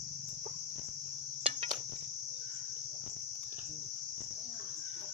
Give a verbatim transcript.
(no speech)